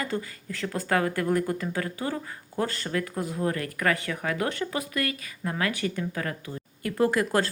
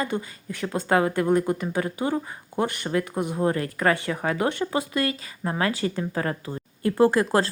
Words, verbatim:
Якщо поставити велику температуру, корж швидко згорить. Краще хай довше постоїть на меншій температурі. І поки корж